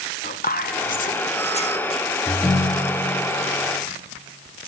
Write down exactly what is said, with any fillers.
You are listening to